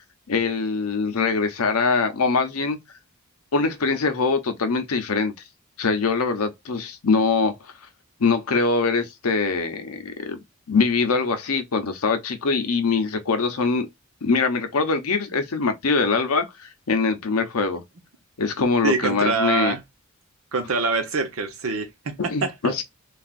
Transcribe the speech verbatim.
el regresar a, o más bien una experiencia de juego totalmente diferente. O sea, yo la verdad, pues no, no creo haber este vivido algo así cuando estaba chico y, y mis recuerdos son, mira, mi recuerdo del Gears es el martillo del alba en el primer juego. Es como lo Sí, que más me, contra, contra la Berserker, sí.